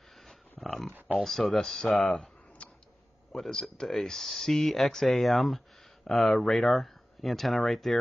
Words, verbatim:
Um, also this, uh, what is it, a C X A M uh, radar antenna right there.